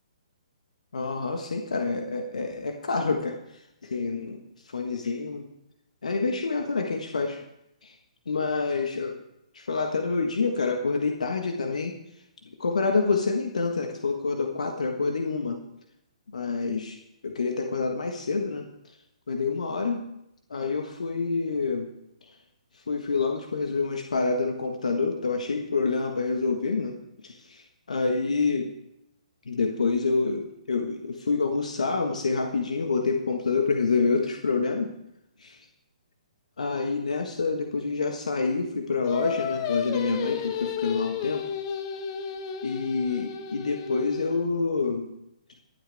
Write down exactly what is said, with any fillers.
Aham, sim, cara, é, é, é caro, cara. Sim, fonezinho. É investimento, né, que a gente faz. Mas, eu te falar até no meu dia, cara, acordei tarde também. Comparado a você, nem tanto, né? Que você falou que acordou quatro, eu acordei uma. Mas eu queria ter acordado mais cedo, né? Acordei uma hora. Aí eu fui. Fui, fui logo, tipo, resolver umas paradas no computador, que tava cheio de problema pra resolver, né? Aí depois eu, eu, eu fui almoçar, almocei rapidinho, voltei pro computador pra resolver outros problemas. Aí nessa, depois eu já saí, fui pra loja, né? Loja da minha mãe, que eu tô ficando lá um tempo. E, e depois eu